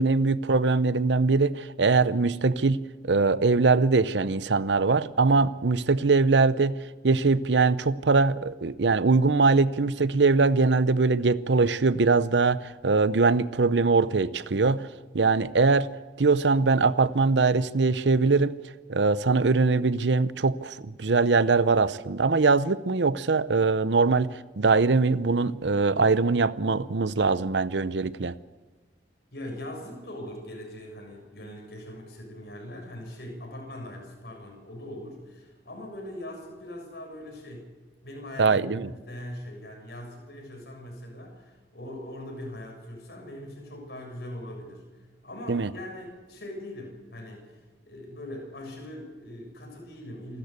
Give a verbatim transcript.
en büyük problemlerinden biri, eğer müstakil e, evlerde de yaşayan insanlar var ama müstakil evlerde yaşayıp yani çok para e, yani uygun maliyetli müstakil evler genelde böyle gettolaşıyor, biraz daha e, güvenlik problemi ortaya çıkıyor. Yani eğer diyorsan ben apartman dairesinde yaşayabilirim, e, sana öğrenebileceğim çok güzel yerler var aslında, ama yazlık mı yoksa e, normal daire mi, bunun e, ayrımını yapmamız lazım bence öncelikle. Ya yazlık da olur, geleceğe hani yönelik yaşamak istediğim yerler. Hani şey, apartman dairesi pardon, o da olur. Ama böyle yazlık biraz daha böyle şey, benim Daha iyi değil hayatımda mi? titreyen şey. Yani yazlıkta yaşasam mesela, or orada bir hayat sürsem benim için çok daha güzel olabilir. Değil Ama mi? yani şey değilim hani, e, böyle aşırı e, katı değilim.